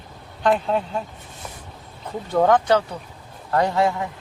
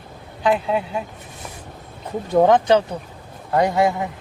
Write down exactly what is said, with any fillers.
हाय हाय हाय खूप जोरात चावतो. हाय हाय हाय